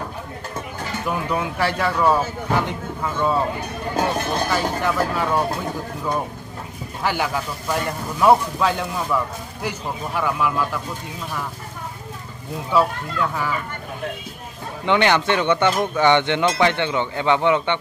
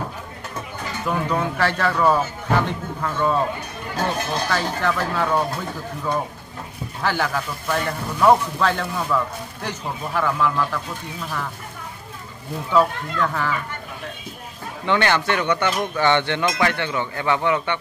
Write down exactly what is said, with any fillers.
Don don kai ja rok, kali buhang rok, oh kai ja bai ma rok, bai tu rok, hai laga to bai lang, nok bai lang ma ba, tei sor to hara mal mata ko ting ha, bung tok ting ha. Nong ne amse rok ta buk je nok bai ja rok, eba ba rok ta